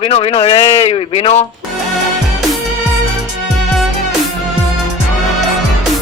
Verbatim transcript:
విను విను ఏ విను